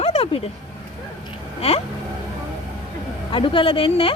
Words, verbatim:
අපිට ඈ අඩු කරලා දෙන්නේ